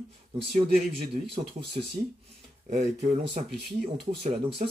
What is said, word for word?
Donc si on dérive g de x, on trouve ceci, euh, et que l'on simplifie, on trouve cela. Donc ça,